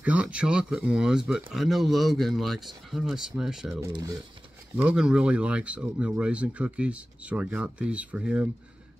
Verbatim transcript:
got chocolate ones, but I know Logan likes, how do I smash that a little bit? Logan really likes oatmeal raisin cookies, so I got these for him.